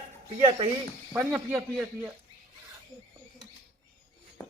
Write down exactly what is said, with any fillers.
पिया तही पानी पिया पिया पिया